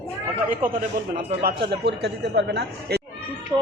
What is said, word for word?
আপনার এই কথাটা বলবেন, আপনার বাচ্চা যে পরীক্ষা দিতে পারবে না, সুস্থ